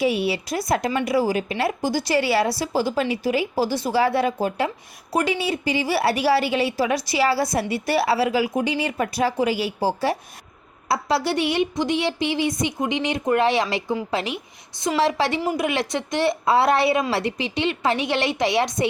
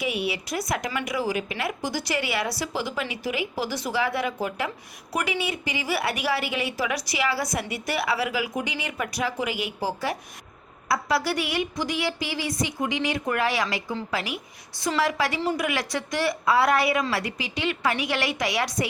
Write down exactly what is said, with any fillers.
கோரிக்கை ஏற்று சட்டமன்ற உறுப்பினர் புதுச்சேரி அரசு பொதுப்பணித்துறை பொது சுகாதார கோட்டம் குடிநீர் பிரிவு அதிகாரிகளை தொடர்ச்சியாக சந்தித்து அவர்கள் குடிநீர் பற்றாக்குறையை போக்க அப்பகுதியில் புதிய பிவிசி குடிநீர் குழாய் அமைக்கும் பணி சுமார் பதிமூன்று லட்சத்து ஆறாயிரம் மதிப்பீட்டில் பணிகளை தயார் செய்